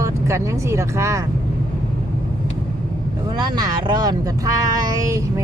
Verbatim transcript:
กันยังสี่ราคาเวลาหนาร้อนก็ทาย